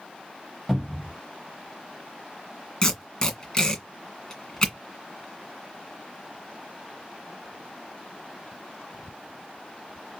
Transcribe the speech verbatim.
(no speech)